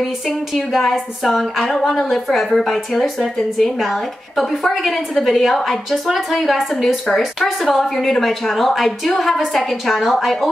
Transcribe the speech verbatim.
I'll be singing to you guys the song I Don't Want to Live Forever by Taylor Swift and Zayn Malik. But before we get into the video, I just want to tell you guys some news first. First of all, if you're new to my channel, I do have a second channel. I